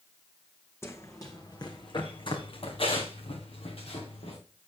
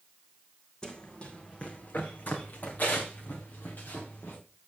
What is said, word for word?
(no speech)